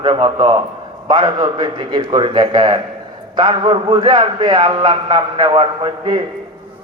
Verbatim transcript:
মতো বারো বার জিকির করে দেখেন, তারপর বুঝে আসবে আল্লাহর নাম নেওয়ার মধ্যে